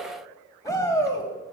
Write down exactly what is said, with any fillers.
(no speech)